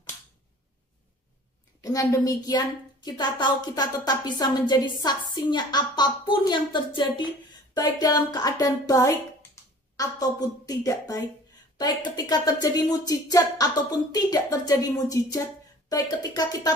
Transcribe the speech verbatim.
Dengan demikian, kita tahu kita tetap bisa menjadi saksinya apapun yang terjadi, baik dalam keadaan baik ataupun tidak baik. Baik ketika terjadi mukjizat ataupun tidak terjadi mukjizat. Baik ketika kita